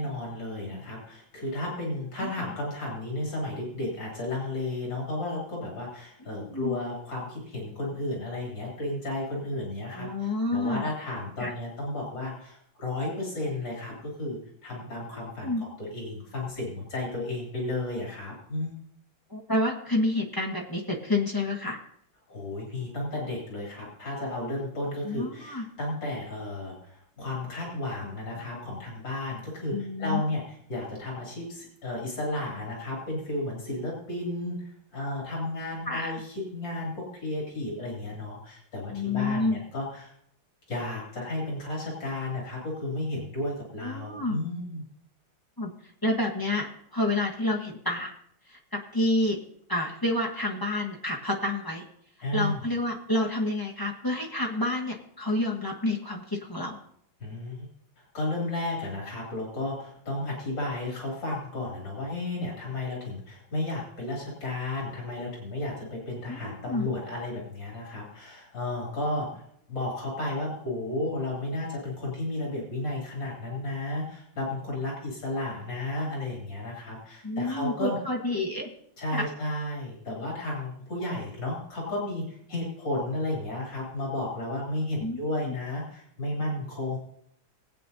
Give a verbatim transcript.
แน่นอนเลยนะครับคือถ้าเป็นถ้าถามคำถามนี้ในสมัยเด็กๆอาจจะลังเลเนาะเพราะว่าเราก็แบบว่าเอ่อกลัวความคิดเห็นคนอื่นอะไรอย่างเงี้ยเกรงใจคนอื่นอย่างเงี้ยอ๋ครับแต่อว่าถ้าถามตอนค่ะเนี้ยต้องบอกว่าหนึ่งร้อยเปอร์เซ็นต์เลยครับก็คือทำตามความฝันอืมของตัวเองฟังเสียงหัวใจตัวเองไปเลยอะครับอืม อ๋อแปลว่าเคยมีเหตุการณ์แบบนี้เกิดขึ้นใช่ไหมคะโอ้โฮมีตั้งแต่เด็กเลยครับ ถ้าจะเอาเริ่มต้นก็คืออ๋อตั้งแต่เอ่อความคาดหวังอะนะครับของทางบ้านก็คืออืเราเนี่ยมอยากจะทำอาชีพสเอ่ออิสระอะนะครับเป็นฟีลเหมือนศิลปินเอ่อทำงานไปค่ะคิดงานพวกครีเอทิฟอะไรอย่างเงี้ยเนาะแต่ว่าอืที่บ้านมเนี่ยก็อยากจะให้เป็นข้าราชการน่ะครับก็คือไม่เห็นด้วยกับอ๋เราอือม ค่ะแล้วแบบเนี้ยพอเวลาที่เราเห็นต่างกับที่อ่าเรียกว่าทางบ้านค่ะเขาตั้งไว้เราเขาเรียกว่าเราทำยังไงคะเพื่อให้ทางบ้านเนี่ยเขายอมรับในความคิดของเราอืมก็เริ่มแรกอะนะครับเราก็ต้องอธิบายให้เขาฟังก่อนอะเนาะว่าเอ๊ะเนี่ยทำไมเราถึงไม่อยากเป็นราชการทำไมเราถึงไม่อยากจะไปเป็นทหารอืตำรวจมอะไรแบบเนี้ยนะครับเอ่อก็บอกเขาไปว่าโอ้โฮเราไม่น่าจะเป็นคนที่มีระเบียบวินัยขนาดนั้นนะเราเป็นคนรักอิสระนะอะไรอย่างเงี้ยนะครับอืแต่เขาก็ มพูดข้อดีใค่ะช่ๆแต่ว่าทางผู้ใหญ่เนาะเขาก็มีเหตุผลอะไรอย่างเงี้ยครับมาบอกเราว่าไม่เห็นอืด้วยนะมไม่มั่นคง